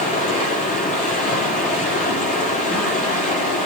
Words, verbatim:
(no speech)